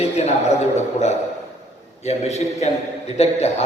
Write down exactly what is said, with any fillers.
நாம் மறந்துவிடக்கூடாது. A machine can detect a